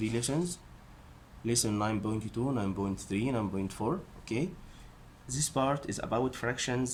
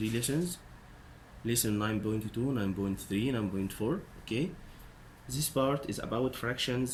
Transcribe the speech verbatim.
relations, lesson nine point two, nine point three, nine point four. Okay, this part is about fractions